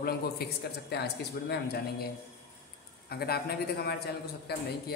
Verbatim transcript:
Problem को fix कर सकते हैं। आज की इस वीडियो में हम जानेंगे। अगर आपने अभी तक हमारे चैनल को सब्सक्राइब नहीं किया